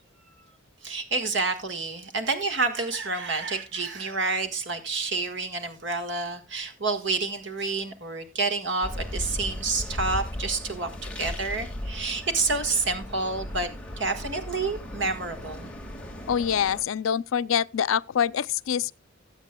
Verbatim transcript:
Exactly. And then you have those romantic jeepney rides like sharing an umbrella while waiting in the rain or getting off at the same stop just to walk together. It's so simple, but definitely memorable. Oh, yes, and don't forget the awkward excuse